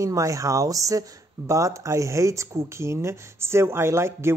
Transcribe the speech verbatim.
in my house, but I hate cooking, so I like